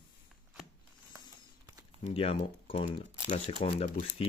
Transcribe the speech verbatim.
Andiamo con la seconda bustina.